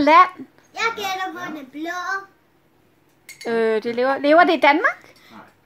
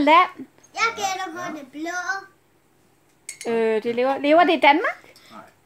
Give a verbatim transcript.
Land. Jeg gætter på det blå. Øh, det lever, lever det i Danmark?